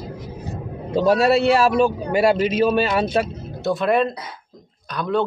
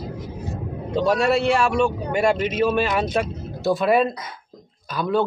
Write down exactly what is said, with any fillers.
तो बने रहिए आप लोग मेरा वीडियो में अंत तक। तो फ्रेंड हम लोग